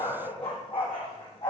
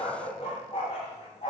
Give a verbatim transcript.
(no speech)